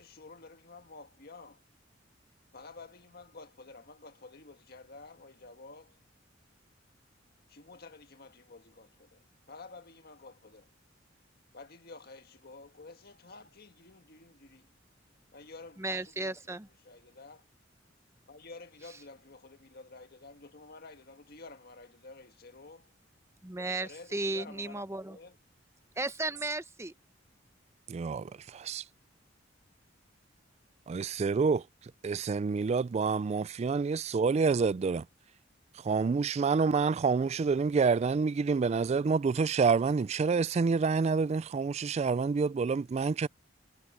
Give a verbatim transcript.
شورول داره میگه من مافیام. فقط باید بگیم من گادفادرم. من گادفادری بازی کردم آقای جواد؟ کی معتقدی که من توی بازی گادفادرم؟ فقط باید بگیم من گادفادرم. بعد دیدی آخرش چی گفت؟ گفت اصلا تو هم که اینجوری اونجوری اونجوری. من یارم مرسی هستم رای دادم. من یار میلاد بودم که به خود میلاد رای دادم. دو تا به من رای دادم. دو تا یارم به من رای دادن آقای سرو. مرسی نیما برو. اسن مرسی. یا ابوالفضل. آقای سرو اسن میلاد با هم مافیان. یه سوالی ازت دارم. خاموش من و من خاموش رو داریم گردن میگیریم. به نظرت ما دوتا شهروندیم، چرا اسن یه رأی ندادین خاموش شهروند بیاد بالا؟ من که